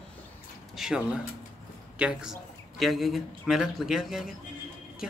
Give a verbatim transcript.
İnşallah. Gel kızım. Gel gel gel. Meraklı gel gel gel. Gel.